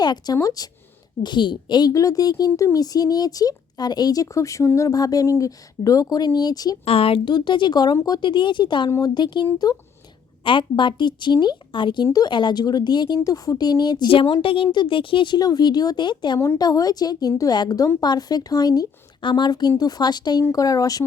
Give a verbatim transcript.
এক চামচ ঘি, এইগুলো দিয়ে কিন্তু মিশিয়ে নিয়েছি। আর এই যে খুব সুন্দরভাবে আমি ডো করে নিয়েছি। আর দুধটা যে গরম করতে দিয়েছি তার মধ্যে কিন্তু এক বাটি চিনি আর কিন্তু এলাচ গুঁড়ো দিয়ে কিন্তু ফুটিয়ে নিয়েছি। যেমনটা কিন্তু দেখিয়েছিল ভিডিওতে তেমনটা হয়েছে, কিন্তু একদম পারফেক্ট হয়নি। আমার কিন্তু ফার্স্ট টাইম করা রস